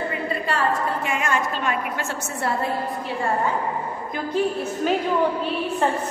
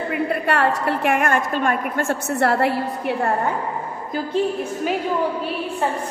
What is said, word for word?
printer का आजकल क्या है, आजकल मार्केट में सबसे ज़्यादा यूज़ किया जा रहा है, क्योंकि इसमें जो होती है